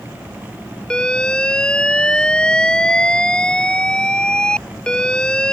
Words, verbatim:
(no speech)